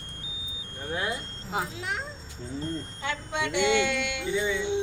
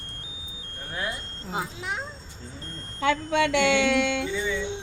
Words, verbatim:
Happy birthday.